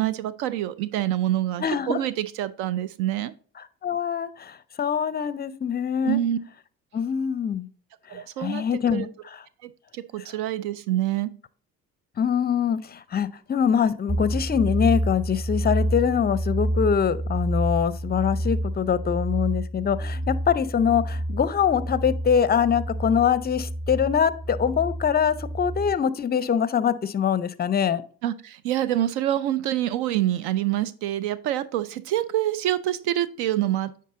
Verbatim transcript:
味分かるよみたいなものが結構増えてきちゃったんですね。ああ、そうなんですね。うん。うん。だからそうなっへえ、でもてくるとね、結構辛いですね。うーん。あ、でも、まあ、ご自身でね、が自炊されてるのはすごく、あの、素晴らしいことだと思うんですけど、やっぱりその、ご飯を食べて、ああ、なんかこの味知ってるなって思うから、そこでモチベーションが下がってしまうんですかね？あ、いや、でもそれはほんとに大いにありまして、で、やっぱりあと節約しようとしてるっていうのもあっ